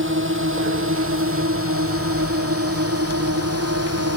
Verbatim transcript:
(no speech)